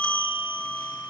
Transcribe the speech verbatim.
(no speech)